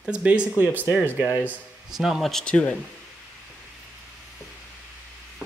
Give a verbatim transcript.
That's basically upstairs, guys. It's not much to it.